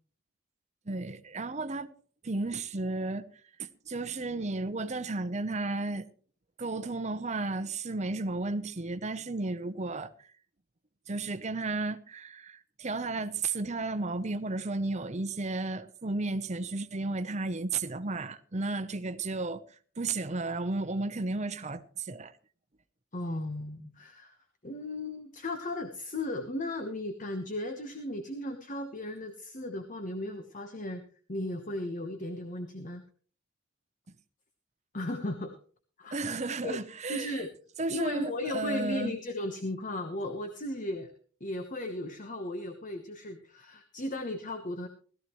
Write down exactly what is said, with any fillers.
对，然后他平时就是你如果正常跟他沟通的话是没什么问题，但是你如果就是跟他挑他的刺、挑他的毛病，或者说你有一些负面情绪是因为他引起的话，那这个就不行了，我们我们肯定会吵起来。哦，嗯，挑他的刺，那你感觉就是你经常挑别人的刺的话，你有没有发现你也会有一点点问题呢？就是因为就是我也会面呃，临这种情况，我我自己也会有时候我也会就是鸡蛋里挑骨头，